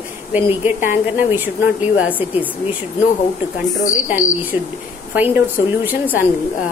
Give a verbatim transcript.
When we get anger, na, we should not leave as it is. We should know how to control it, and we should find out solutions and uh,